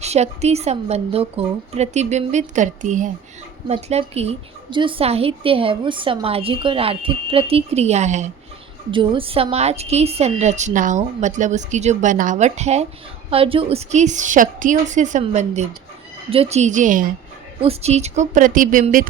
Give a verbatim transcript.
शक्ति संबंधों को प्रतिबिंबित करती है। मतलब कि जो साहित्य है वो सामाजिक और आर्थिक प्रतिक्रिया है जो समाज की संरचनाओं मतलब उसकी जो बनावट है और जो उसकी शक्तियों से संबंधित जो चीज़ें हैं उस चीज़ को प्रतिबिंबित